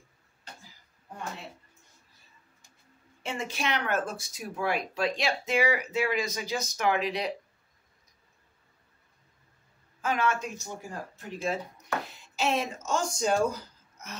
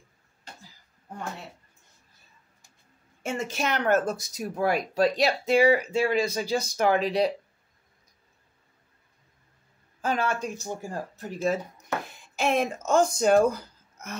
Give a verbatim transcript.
on it. In the camera, it looks too bright. But, yep, there, there it is. I just started it. Oh, no, I think it's looking up pretty good. And also, uh,